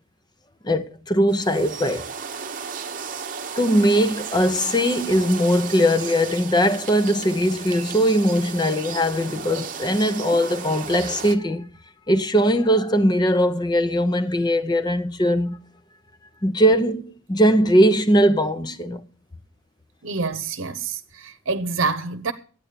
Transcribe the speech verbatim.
uh, through sci-fi to make us see is more clearly. I think that's why the series feels so emotionally heavy because beneath all the complexity, it's showing us the mirror of real human behavior and gen- gen- generational bounds. You know. Yes, yes, exactly. That